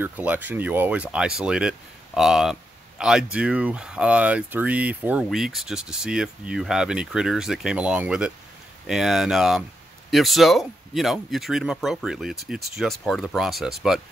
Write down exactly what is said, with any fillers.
your collection, you always isolate it. Uh, I do uh, three, four weeks just to see if you have any critters that came along with it. And um, if so, you know, you treat them appropriately. It's, it's just part of the process. But